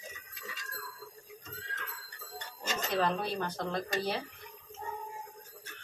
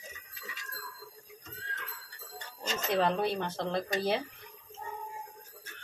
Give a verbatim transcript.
ভালোই মাশাআল্লাহ কইয়া